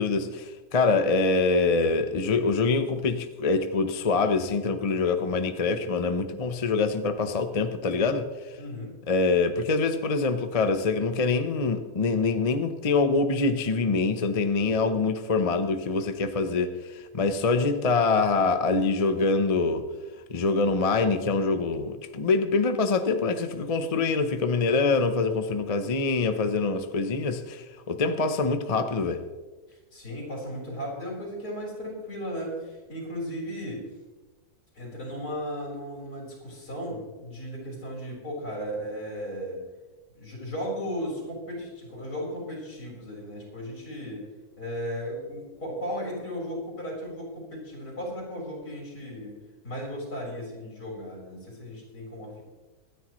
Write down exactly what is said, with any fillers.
dúvidas. Cara, é... jo- o joguinho competi... é tipo suave, assim, tranquilo de jogar com Minecraft, mano. É muito bom você jogar assim pra passar o tempo, tá ligado? Uhum. É, porque às vezes, por exemplo, cara, você não quer nem, nem, nem, nem tem algum objetivo em mente, você não tem nem algo muito formado do que você quer fazer. Mas só de estar ali jogando, jogando Mine, que é um jogo, tipo, bem, bem para passar tempo, né? Que você fica construindo, fica minerando, fazendo, construindo casinha, fazendo umas coisinhas. O tempo passa muito rápido, velho. Sim, passa muito rápido, é uma coisa que é mais tranquila, né? Inclusive, entra numa, numa discussão de, da questão de, pô, cara, é, jo- jogos competitivos, jogos competitivos ali, né? Tipo, a gente. É, qual, qual é entre o jogo cooperativo e o jogo competitivo, né? Qual será que é o jogo que a gente mais gostaria assim, de jogar, né? Não sei se a gente tem como afirmar.